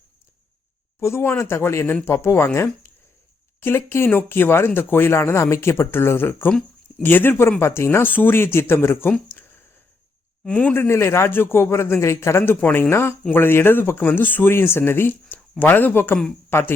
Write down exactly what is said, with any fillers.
பொதுவான தகவல் என்னன்னு பார்ப்போம் வாங்க. கிழக்கை நோக்கியவாறு இந்த கோயிலானது அமைக்கப்பட்டுள்ளதற்கும் எதிர்ப்புறம் பார்த்தீங்கன்னா சூரிய தீர்த்தம் இருக்கும். மூன்று நிலை ராஜகோபுரங்களை கடந்து போனீங்கன்னா உங்களது இடது பக்கம் வந்து சூரியன் சன்னதி, வலது பக்கம் பார்த்தீங்கன்னா